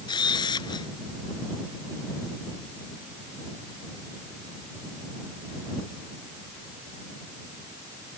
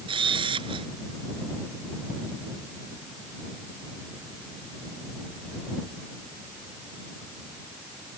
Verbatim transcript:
(no speech)